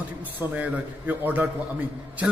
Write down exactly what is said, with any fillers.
उच्च न्यायालय এই অর্ডারটো আমি